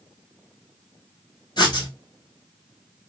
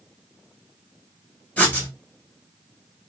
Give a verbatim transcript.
(no speech)